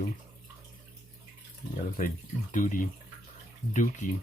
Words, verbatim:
The other side, duty, dookie.